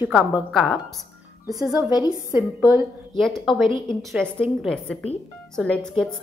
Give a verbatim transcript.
cucumber cups. This is a very simple yet a very interesting recipe. So let's get started.